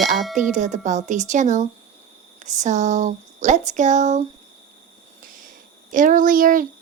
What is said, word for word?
updated about this channel. So let's go. Earlier